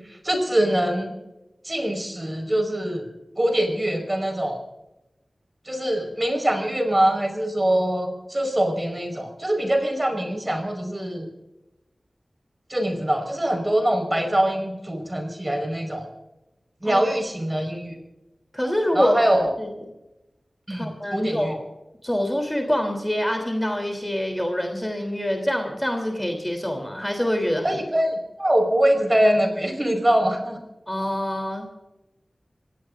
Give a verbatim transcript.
就只能进食，就是古典乐跟那种。就是冥想乐吗？还是说就手碟那一种？就是比较偏向冥想，或者是就你知道，就是很多那种白噪音组成起来的那种疗愈型的音乐。可是如果还有嗯古典乐，走出去逛街啊，听到一些有人声的音乐，这样这样是可以接受吗？还是会觉得可以可以，因为我不会一直待在那边，你知道吗？哦。